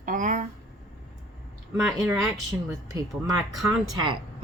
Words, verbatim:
are my interaction with people, my contact,